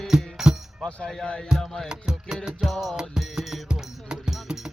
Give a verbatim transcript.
বাসায় আইয়া আমায় চোখের জলে বন্ধুরে